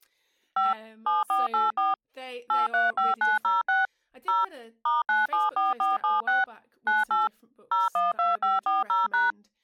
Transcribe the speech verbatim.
Um, so they they are really different. I did put a Facebook post out a while back with some different books that I would recommend